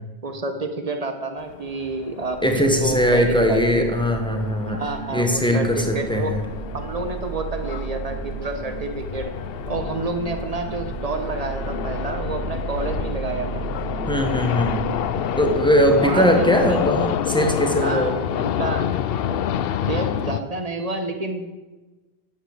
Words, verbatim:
वो सर्टिफिकेट आता ना कि आप इसको एफएसएसआई का ये, वेरीफाई। हाँ हाँ हाँ हाँ, हाँ हाँ, ये वो सेल कर सर्टिफिकेट सकते वो हैं। हम लोग ने तो वो तक ले लिया था कि पूरा सर्टिफिकेट। और हम लोग ने अपना जो स्टॉल लगाया था पहला, वो अपने कॉलेज में लगाया था। हम्म हम्म हम्म। तो अ, बिका क्या वहाँ, सेल्स कैसे हाँ, हुआ? अपना सेल ज्यादा नहीं हुआ, लेकिन